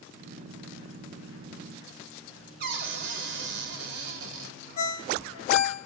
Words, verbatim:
(no speech)